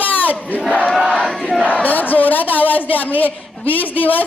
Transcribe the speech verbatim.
जरा जोरात आवाज द्या. मी वीस दिवस